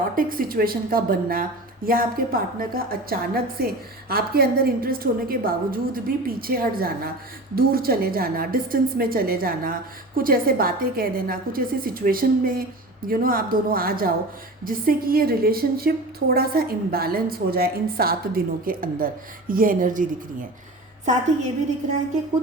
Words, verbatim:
Chaotic situation का बनना या आपके पार्टनर का अचानक से आपके अंदर इंटरेस्ट होने के बावजूद भी पीछे हट जाना, दूर चले जाना, डिस्टेंस में चले जाना, कुछ ऐसे बातें कह देना, कुछ ऐसी सिचुएशन में यू नो आप दोनों आ जाओ जिससे कि ये रिलेशनशिप थोड़ा सा इम्बैलेंस हो जाए इन सात दिनों के अंदर, ये एनर्जी दिख रही है। साथ ही ये भी दिख रहा है कि कुछ